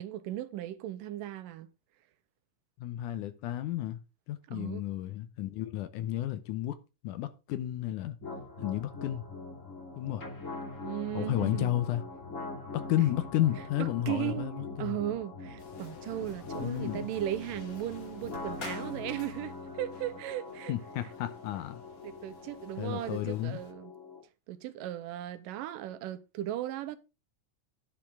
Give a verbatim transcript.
của cái nước đấy cùng tham gia vào. Năm hai không không tám hả? Rất nhiều Ừ. người hả? Hình như là em nhớ là Trung Quốc mà Bắc Kinh hay là hình như Bắc Kinh. Đúng rồi. Ủa hay Quảng Châu ta? Bắc Kinh, Bắc Kinh. Thế Bắc vận hội là Kinh. phải Bắc Kinh. Ừ. Quảng Châu là chỗ người ta đi lấy hàng buôn buôn quần áo rồi em. Để tổ chức đúng Thế là rồi, tổ tôi chức đúng. ở tổ chức ở ờ, đó ở, ở thủ đô đó Bắc